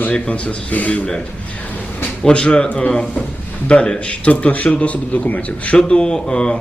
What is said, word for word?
як вони це все виявляють. Отже, далі, щодо доступу до документів. Щодо